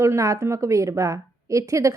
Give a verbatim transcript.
ਤੁਲਨਾਤਮਕ ਵੇਰਵਾ ਇੱਥੇ